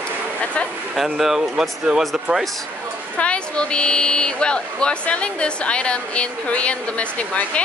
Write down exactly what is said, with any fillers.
That's it. And uh, what's the what's the price? Price will be, well, we're selling this item in Korean domestic market.